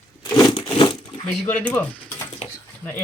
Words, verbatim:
বেশি করে দিব না